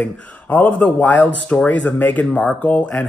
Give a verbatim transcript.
All of the wild stories of Meghan Markle and